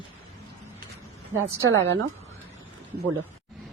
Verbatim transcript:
গাছটা লাগানো বলো।